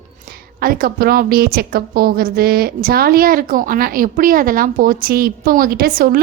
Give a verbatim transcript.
அதுக்கப்புறம் அப்படியே செக்கப் போகிறது ஜாலியாக இருக்கும். ஆனால் எப்படி அதெல்லாம் போச்சு இப்போ உங்ககிட்ட சொல்லு